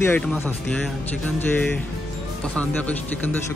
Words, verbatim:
आइटमां सस्तियां हैं। चिकन जे पसंद है कुछ चिकन का